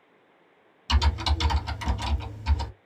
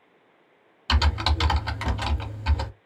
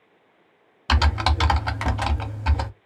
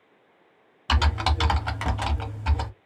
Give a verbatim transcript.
(no speech)